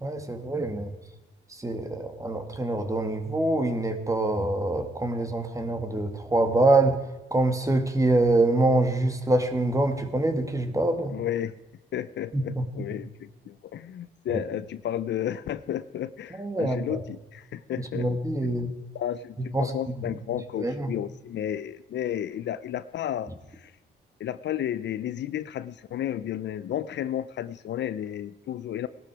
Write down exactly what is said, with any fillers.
Ouais, c'est vrai, mais c'est euh, un entraîneur de haut niveau. Il n'est pas comme les entraîneurs de trois balles, comme ceux qui euh, mangent juste la chewing-gum. Tu connais de qui je parle? Oui, oui, effectivement. C'est- euh, Tu parles de Ouais, Ancelotti. Ancelotti, euh, Ah, je, je je pense pense qu'il c'est un grand est coach, lui vraiment. aussi, mais, mais il n'a il a pas, il a pas les, les- les idées traditionnelles, ou bien l'entraînement traditionnel. Et toujours, il a